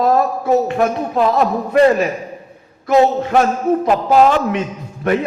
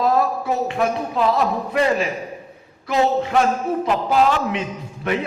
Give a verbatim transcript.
把高分五把阿木飞嘞，高分五把把米没。